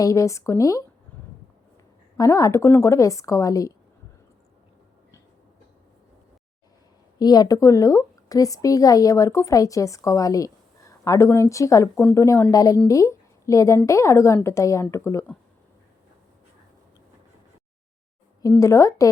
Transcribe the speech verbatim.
నెయ్యి వేసుకుని మనం అటుకులను కూడా వేసుకోవాలి. ఈ అటుకులు క్రిస్పీగా అయ్యే వరకు ఫ్రై చేసుకోవాలి. అడుగు నుంచి కలుపుకుంటూనే ఉండాలండి, లేదంటే అడుగు అంటుతాయి అటుకులు. ఇందులో